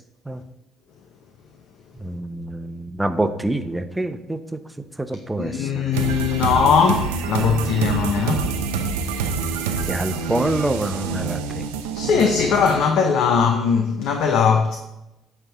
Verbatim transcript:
Una bottiglia, che, che, che- che cosa può essere? Mm, no, la bottiglia non è. Che ha il pollo ma non ha la testa. Sì, sì, però è una bella, una bella